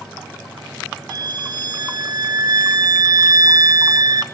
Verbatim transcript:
(no speech)